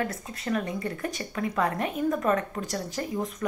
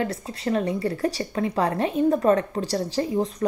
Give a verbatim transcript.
டிஸ்கிரிப்ஷனில் லிங்க் இருக்குது, செக் பண்ணி பாருங்கள். இந்த ப்ராடக்ட் பிடிச்சிருந்துச்சு, யூஸ்ஃபுல்லாக